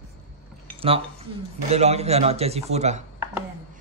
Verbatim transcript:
เนาะได้ลองจะเผื่อเนาะเจอซีฟู้ดป่ะ